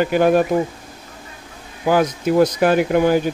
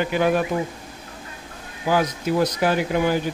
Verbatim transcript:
केला जातो. पाच दिवस कार्यक्रम आयोजित